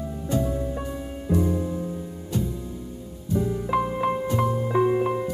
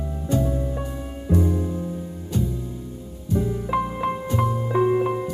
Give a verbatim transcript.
(no speech)